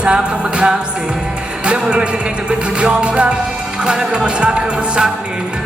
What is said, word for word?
ถามต้องมาถามสิแล้วเมื่อไรจะเองจะเป็นคนยอมรับใครแล้วก็มาทักก็มาซักนี่